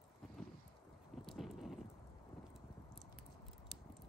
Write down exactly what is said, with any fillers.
(no speech)